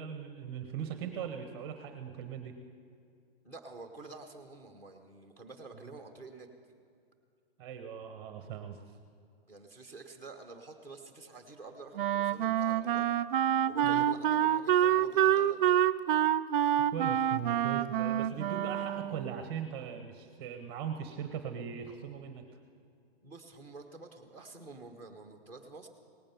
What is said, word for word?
من فلوسك انت ولا بيدفعوا لك حق المكالمات دي؟ لا، هو كل ده على حسابهم هم هم يعني المكالمات انا بكلمهم عن طريق النت. ايوه اه فاهم قصدك. يعني ثري سي اكس ده انا بحط بس تسعة زيرو قبل رقم التليفون بتاع الموبايل وبكلم العميل وبعد كده هو بيرد عليا. كويس كويس، بس بيدوك بقى حقك ولا عشان انت مش معاهم في الشركه فبيخصموا منك؟ بص، هم مرتباتهم احسن من مرتبات مصر.